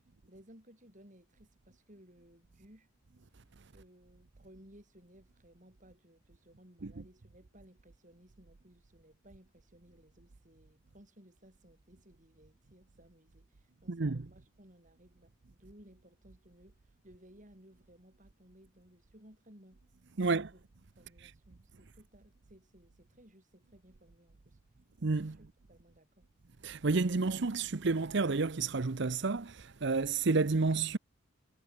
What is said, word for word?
L'exemple que tu donnes est triste parce que le but euh, premier, ce n'est vraiment pas de, de se rendre malade et ce n'est pas l'impressionnisme non plus, ce n'est pas impressionner les autres, c'est prendre soin de sa santé, se divertir, s'amuser. Donc c'est Mhm. dommage qu'on en arrive là, d'où l'importance de, ne, de veiller à ne vraiment pas tomber dans le surentraînement et la Ouais. procrastination. C'est total, c'est c'est- c'est très juste, c'est très bien formé en plus. Je Mhm. suis totalement d'accord. Il y a une dimension supplémentaire d'ailleurs qui se rajoute à ça, euh, c'est la dimension